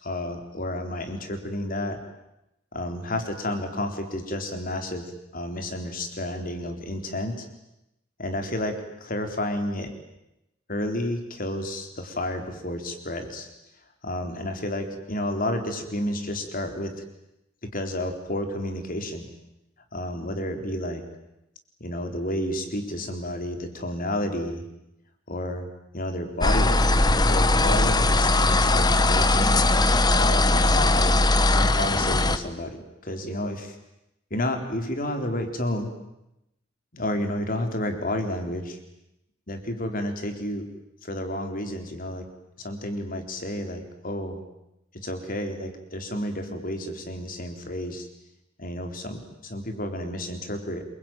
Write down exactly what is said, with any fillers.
uh, or am I interpreting that? Um, half the time, the conflict is just a massive uh, misunderstanding of intent. And I feel like clarifying it early kills the fire before it spreads. Um, and I feel like, you know, a lot of disagreements just start with because of poor communication, um, whether it be like, you know, the way you speak to somebody, the tonality, or, you know, their body language. Because, you know, if you're not, if you don't have the right tone, or, you know, you don't have the right body language, then people are going to take you for the wrong reasons. You know, like something you might say like, oh, it's okay. Like there's so many different ways of saying the same phrase. And, you know, some, some people are going to misinterpret